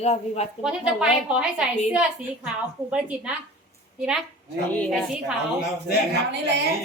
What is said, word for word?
เราวิวัฒน์วันที่จะไปขอให้ใส่เสื้อสีขาวผูกใบจิตนะดีไหมใส่สีขาวนี่แหละ